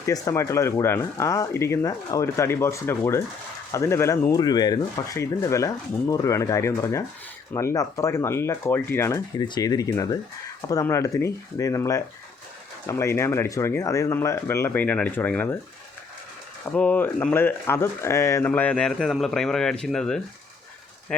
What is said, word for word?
വ്യത്യസ്തമായിട്ടുള്ള ഒരു കൂടാണ്. ആ ഇരിക്കുന്ന ഒരു തടി ബോക്സിൻ്റെ കൂട് അതിൻ്റെ വില നൂറ് രൂപയായിരുന്നു. പക്ഷേ ഇതിൻ്റെ വില മുന്നൂറ് രൂപയാണ്. കാര്യം എന്ന് പറഞ്ഞാൽ നല്ല അത്രയ്ക്ക് നല്ല ക്വാളിറ്റിയിലാണ് ഇത് ചെയ്തിരിക്കുന്നത്. അപ്പോൾ നമ്മളെ അടുത്തിന് ഇത് നമ്മളെ നമ്മളെ ഇനാമൽ അടിച്ചു തുടങ്ങി, അതായത് നമ്മളെ വെള്ള പെയിൻ്റാണ് അടിച്ചു തുടങ്ങുന്നത്. അപ്പോൾ നമ്മൾ അത് നമ്മളെ നേരത്തെ നമ്മൾ പ്രൈമറൊക്കെ അടിച്ചിരുന്നത്